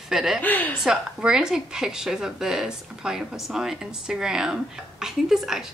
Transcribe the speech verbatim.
fit it. So we're gonna take pictures of this. I'm probably gonna post some on my Instagram. I think this actually